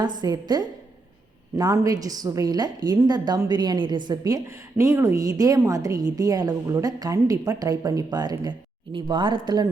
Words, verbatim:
சேர்த்து நான்வெஜ் சுவையில் இந்த தம் பிரியாணி ரெசிபியை நீங்களும் இதே மாதிரி இதே அளவுகளோட கண்டிப்பாக ட்ரை பண்ணி பாருங்கள். இனி வாரத்தில்